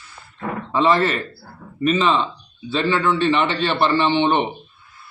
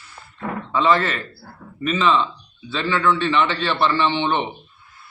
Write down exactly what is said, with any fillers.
అలాగే నిన్న జరిగినటువంటి నాటకీయ పరిణామంలో